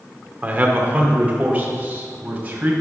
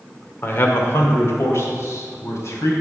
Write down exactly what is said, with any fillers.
I have a hundred horses, worth three